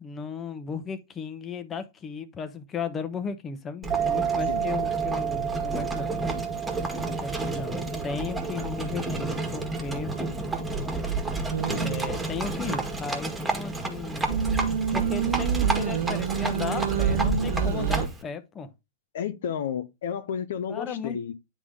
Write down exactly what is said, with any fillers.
No, Burger King é daqui, próximo que eu adoro Burger King, sabe? Muito mais que eu, que eu, que eu gosto daqui. Daqui não. Eu tenho que ir no Burger King, porque é, tenho que ir. Aí, como assim? Porque não tem que ter experiência de andar a pé, não tem como andar a pé, pô. É, então, é uma coisa que eu não Cara, muito, gostei.